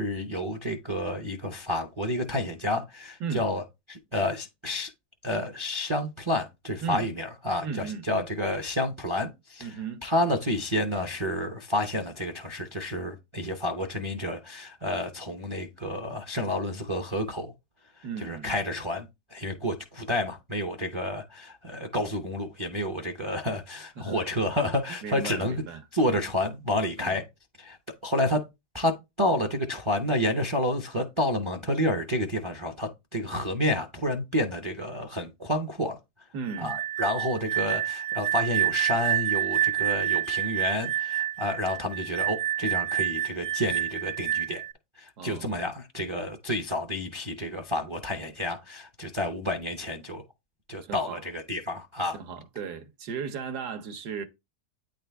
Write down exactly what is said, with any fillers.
是由这个一个法国的一个探险家嗯叫呃是呃香普兰，这是法语嗯名儿啊，叫嗯嗯叫这个香普兰。嗯哼他呢最先呢是发现了这个城市，就是那些法国殖民者，呃，从那个圣劳伦斯河河口，就是嗯开着船，因为过去古代嘛，没有这个呃高速公路，也没有这个火车，他明只能白明白，坐着船往里开。后来他他到了这个船呢，沿着圣劳伦斯河到了蒙特利尔这个地方的时候，它这个河面啊突然变得这个很宽阔了。啊，嗯然后这个，然后发现有山，有这个有平原，啊，然后他们就觉得哦，这地方可以这个建立这个定居点，就这么哦样，这个最早的一批这个法国探险家就在五百年前就就挺好到了这个地方挺啊。好。对，其实加拿大就是